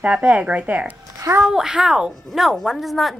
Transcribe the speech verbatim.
That big right there. How? How? No, one does not